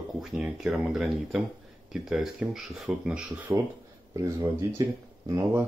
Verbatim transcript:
Кухня керамогранитом китайским шестьсот на шестьсот. Производитель Nova